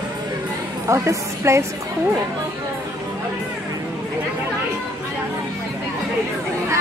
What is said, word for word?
Oh, this place is cool.